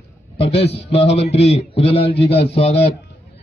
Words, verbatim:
प्रदेश महामंत्री उदयलाल जी का स्वागत